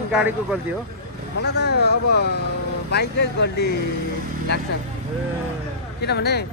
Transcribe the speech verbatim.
गाडीको गल्ती हो? मलाई त अब बाइकै गल्ती लाग्छ किनभने